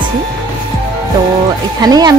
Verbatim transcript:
তো এখানেই আমি